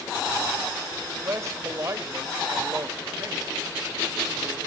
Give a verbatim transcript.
less politeness and less attention.